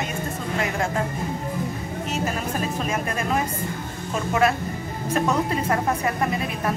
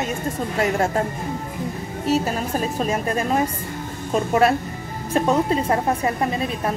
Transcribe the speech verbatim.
Y este es ultrahidratante y tenemos el exfoliante de nuez corporal. Se puede utilizar facial también evitando